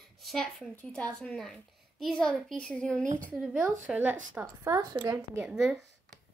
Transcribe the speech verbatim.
set from two thousand nine. These are the pieces you'll need for the build, so let's start. First, we're going to get this